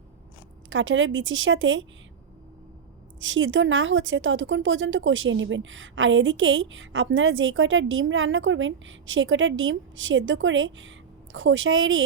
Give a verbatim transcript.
কাঁঠালের বিচির সাথে সিদ্ধ না হচ্ছে ততক্ষণ পর্যন্ত কষিয়ে নেবেন। আর এদিকেই আপনারা যেই কয়টা ডিম রান্না করবেন সেই কয়টা ডিম সেদ্ধ করে খোসা এড়িয়ে